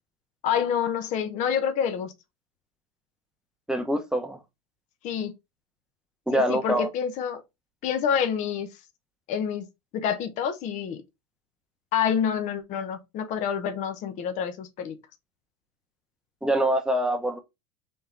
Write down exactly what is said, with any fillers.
Ay, no, no sé. No, yo creo que del gusto. Del gusto. Sí, sí, Ya sí, nunca. porque pienso, pienso en mis, en mis gatitos y, ay, no, no, no, no, no podría volvernos a sentir otra vez sus pelitos. Ya no vas a volver.